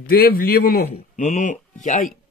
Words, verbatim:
Де в ліву ногу? Ну-ну, я